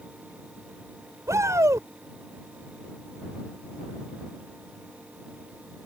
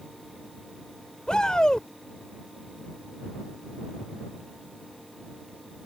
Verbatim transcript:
(no speech)